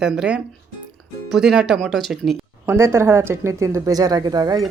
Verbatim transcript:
ಅಂದರೆ ಪುದೀನ ಟೊಮೊಟೊ ಚಟ್ನಿ. ಒಂದೇ ತರಹದ ಚಟ್ನಿ ತಿಂದು ಬೇಜಾರಾಗಿದ್ದಾಗ ಈ